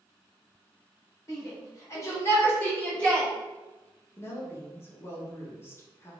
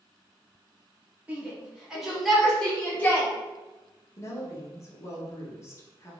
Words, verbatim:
Beat it, and you'll never see me again! Penelope, well bruised, half